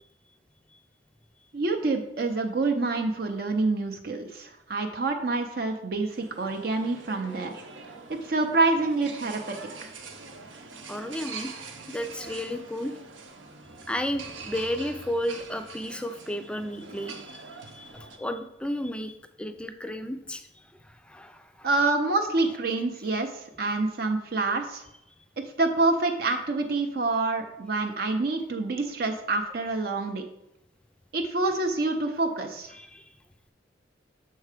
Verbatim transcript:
YouTube is a gold mine for learning new skills. I taught myself basic origami from there. It's surprisingly therapeutic. Origami? That's really cool. I barely fold a piece of paper neatly. What do you make? Little crimps? Uh, mostly cranes, yes, and some flowers. It's the perfect activity for when I need to de stress after a long day. It forces you to focus.